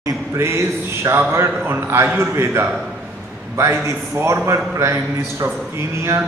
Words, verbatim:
The praise showered on Ayurveda by the former Prime Minister of Kenya,